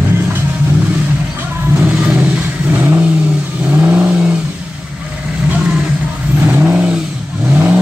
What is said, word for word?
(no speech)